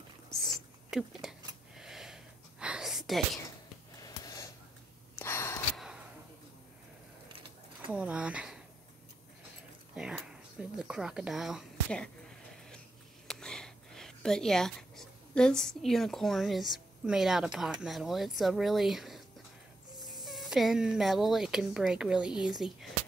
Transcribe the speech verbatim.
Stupid. Stay. Hold on. There. Move the crocodile. There. But yeah, this unicorn is made out of pot metal. It's a really thin metal. It can break really easy.